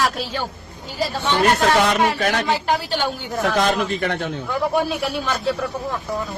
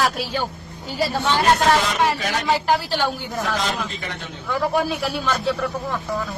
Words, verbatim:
आखिरी जो ठीक है दिमाग सरकार ਨੂੰ ਕਹਿਣਾ ਮੈਟਾ ਵੀ ਚਲਾਉਂਗੀ ਫਿਰ ਸਰਕਾਰ ਨੂੰ ਕੀ ਕਹਿਣਾ ਚਾਹੁੰਦੇ ਹੋ ਉਹ ਤਾਂ ਕੋਈ ਨਹੀਂ ਕਹਿੰਦੀ ਮਰ ਜੇ ਪਰ ਭਗਵੰਤ ਮਾਨ